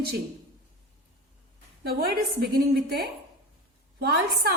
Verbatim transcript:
The word is beginning with a vowel sound.